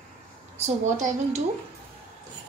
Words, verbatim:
So what I will do,